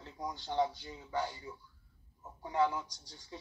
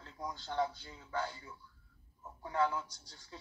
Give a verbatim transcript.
les gens la vie ba yo on a une petite